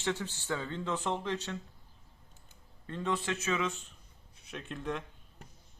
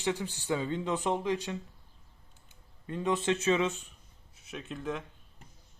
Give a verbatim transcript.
İşletim sistemi Windows olduğu için Windows seçiyoruz. Şu şekilde.